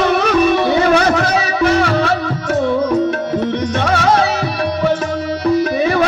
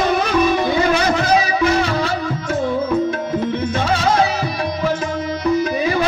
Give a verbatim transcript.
(no speech)